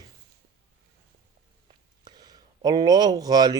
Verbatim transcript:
Allahu halik